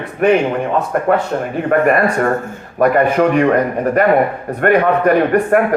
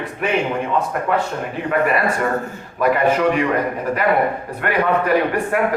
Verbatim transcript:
explain, when you ask the question and give you back the answer, like I showed you in, in the demo, it's very hard to tell you this sentence